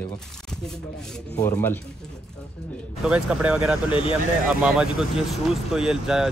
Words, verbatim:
देखो फॉर्मल। तो गाइस कपड़े वगैरह तो ले लिए हमने, अब मामा जी को चाहिए शूज़, तो ये